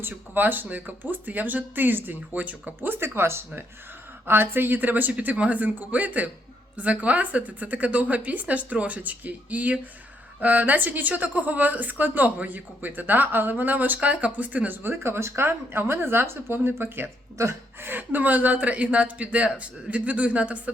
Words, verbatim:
Хочу квашеної капусти, я вже тиждень хочу капусти квашеної, а це її треба ще піти в магазин купити, заквасити, це така довга пісня ж трошечки, і е, наче нічого такого складного її купити, да? Але вона важка, капустина ж велика, важка, а в мене завжди повний пакет. Думаю, завтра Ігнат піде, відведу Ігната в садок.